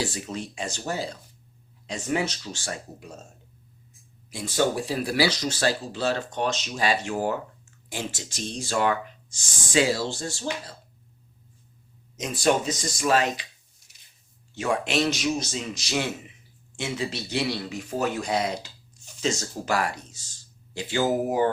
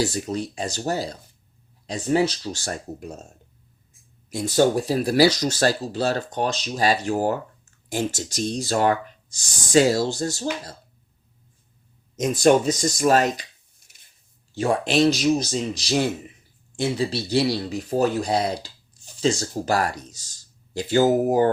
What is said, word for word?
physically as well as menstrual cycle blood. And so within the menstrual cycle blood, of course, you have your entities or cells as well. And so this is like your angels and jinn in the beginning before you had physical bodies. If your